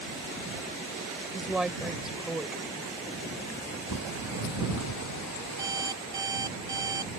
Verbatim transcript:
His life rate's poor.